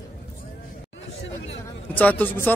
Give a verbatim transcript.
انت غتوش